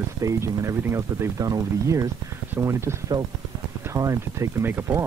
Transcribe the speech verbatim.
the staging and everything else that they've done over the years. So when it just felt time to take the makeup off,